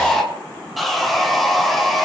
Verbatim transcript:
(no speech)